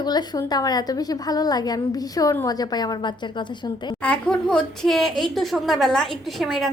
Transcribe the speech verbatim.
এগুলো শুনতে আমার এত বেশি ভালো লাগে, আমি ভীষণ মজা পাই আমার বাচ্চার কথা শুনতে। এখন হচ্ছে এই তো সন্ধ্যাবেলা, একটু সেমাই